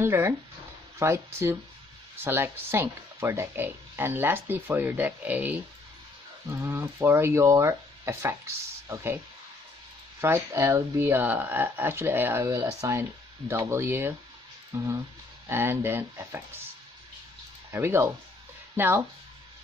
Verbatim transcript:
learn, try to select sync for deck A. And lastly, for your deck A, mm, for your effects, okay, try to, I'll be uh, actually I, I will assign W, mm-hmm, and then effects. Here we go. Now